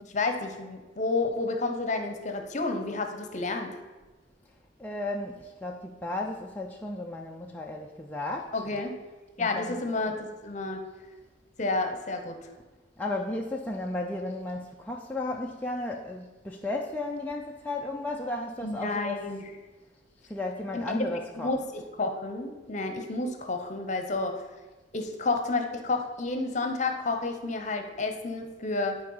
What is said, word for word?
Ich weiß nicht, wo, wo bekommst du deine Inspiration und wie hast du das gelernt? Ähm, ich glaube, die Basis ist halt schon so meine Mutter, ehrlich gesagt. Okay, ja, das ist immer, das ist immer sehr, sehr gut. Aber wie ist das denn dann bei dir, wenn du meinst, du kochst überhaupt nicht gerne? Bestellst du dann die ganze Zeit irgendwas oder hast du das auch Nein. so, dass vielleicht jemand Im anderes kocht? Muss ich kochen. Nein, ich muss kochen, weil so, ich koche zum Beispiel, ich koche jeden Sonntag, koche ich mir halt Essen für